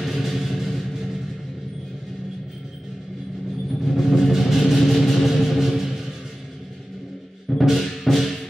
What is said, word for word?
(no speech)